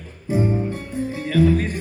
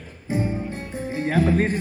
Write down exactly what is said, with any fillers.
ഞാൻ പ്രതീക്ഷിച്ചു